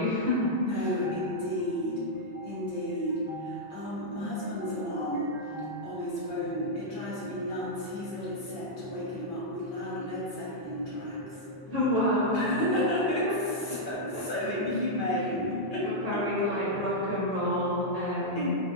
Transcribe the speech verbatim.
No, indeed, indeed. Um, my husband's alarm on his phone, it drives me nuts. He's got it set to waken him up with loud Led Zeppelin tracks. Wow. It's so, so inhumane. You're carrying like rock and roll um